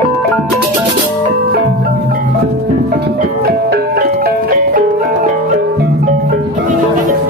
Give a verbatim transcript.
(no speech)